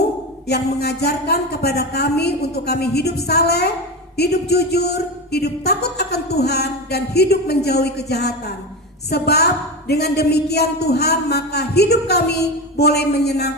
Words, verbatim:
yang mengajarkan kepada kami untuk kami hidup saleh, hidup jujur, hidup takut akan Tuhan, dan hidup menjauhi kejahatan. Sebab dengan demikian Tuhan, maka hidup kami boleh menyenangkan